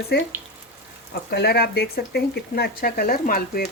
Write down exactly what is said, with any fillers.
से। और कलर आप देख सकते हैं कितना अच्छा कलर मालपुए